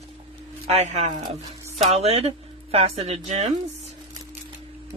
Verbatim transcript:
I have solid faceted gems